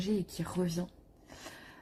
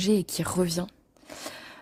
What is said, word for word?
et qui revient.